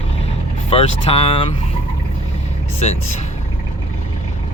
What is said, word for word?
First time since